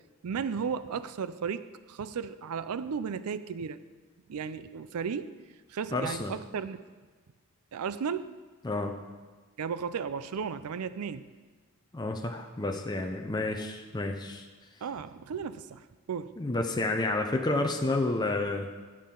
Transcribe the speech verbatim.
من هو أكثر فريق خسر على أرضه بنتائج كبيرة؟ يعني فريق خسر يعني ارسنال. أكتر. أرسنال. اه. إجابة خاطئة، برشلونة ثمانية اثنين. اه صح، بس يعني ماشي ماشي. اه خلينا في الصح، قول. بس يعني على فكرة أرسنال آه،